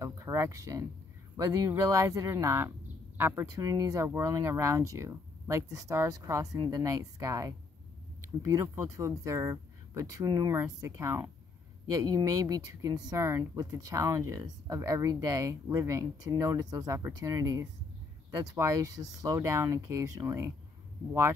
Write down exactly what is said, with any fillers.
of correction. Whether you realize it or not, opportunities are whirling around you, like the stars crossing the night sky, beautiful to observe, but too numerous to count. Yet you may be too concerned with the challenges of everyday living to notice those opportunities. That's why you should slow down occasionally, watch